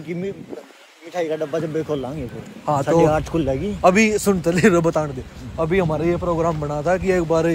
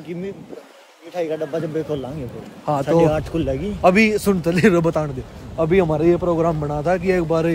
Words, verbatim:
मिठाई का डब्बा जब खोल लांगे हाँ तो आज खुल लगी। अभी सुन तो ले बताने दे, अभी हमारा ये प्रोग्राम बना था कि एक बार